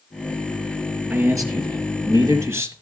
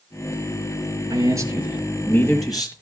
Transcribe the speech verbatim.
I ask you, neither to